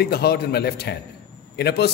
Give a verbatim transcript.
Take the heart in my left hand. In a person